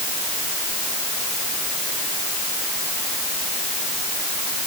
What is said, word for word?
(no speech)